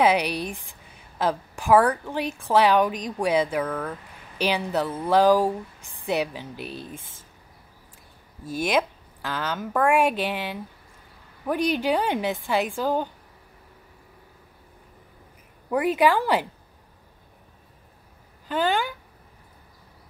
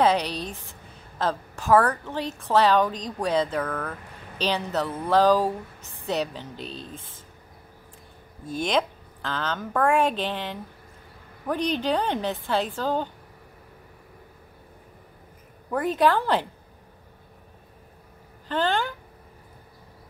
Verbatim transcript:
Days of partly cloudy weather in the low seventies. Yep, I'm bragging. What are you doing, Miss Hazel? Where are you going? Huh?